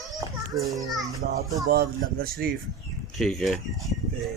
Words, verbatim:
ਤੇ ਮਿਲਾਦ ਤੋਂ ਬਾਅਦ ਲੰਗਰ ਸ਼ਰੀਫ। ਠੀਕ ਹੈ। ਤੇ